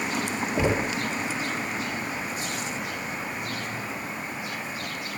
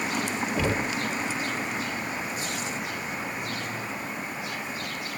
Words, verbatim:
(no speech)